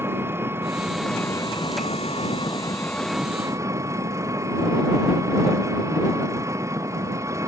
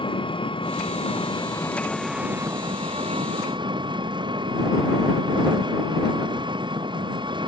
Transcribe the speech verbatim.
(no speech)